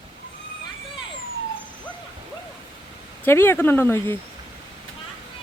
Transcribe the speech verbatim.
ചെവി കേൾക്കുന്നുണ്ടോ നോക്കി.